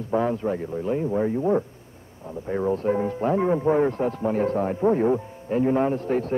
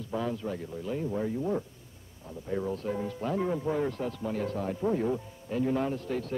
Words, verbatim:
bonds regularly where you work. On the payroll savings plan, your employer sets money aside for you in United States